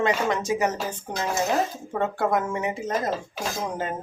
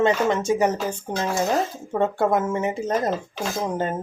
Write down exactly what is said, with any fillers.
అయితే మంచిగా కలిపేసుకున్నాం కదా. ఇప్పుడు ఒక్క వన్ మినిట్ ఇలా కలుపుకుంటూ ఉండండి.